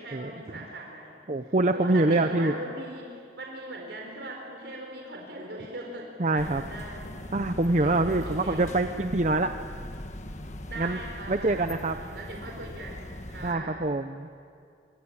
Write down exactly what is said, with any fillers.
โอ้โหพูดแล้วผมหิวเลยอ่ะพี่มันมีเหมือนกันใช่ป่ะกรุงเทพก็มีขอนแก่นก็มีใช่ครับอ่าผมหิวแล้วพี่ผมว่าผมจะไปกินตีน้อยละงั้นไว้เจอกันนะครับได้ครับผม